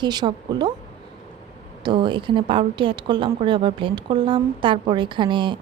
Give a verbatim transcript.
সবগুলো। তো এখানে পাউরুটি অ্যাড করলাম, করে আবার ব্লেন্ড করলাম। তারপর এখানে